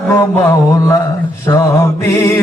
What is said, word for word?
গো মাওলা সবই